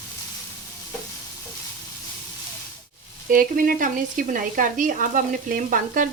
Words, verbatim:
एक मिनट हमने इसकी बुनाई कर दी। अब हमने फ्लेम बंद कर